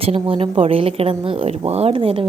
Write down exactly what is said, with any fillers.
അച്ഛനും മോനും പുഴയിൽ കിടന്ന് ഒരുപാട് നേരം